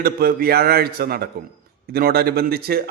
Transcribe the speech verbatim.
തെരഞ്ഞെടുപ്പ് വ്യാഴാഴ്ച നടക്കും. ഇതിനോടനുബന്ധിച്ച്